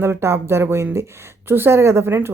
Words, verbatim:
Top ధర పోయింది. చూసారు కదా ఫ్రెండ్స్.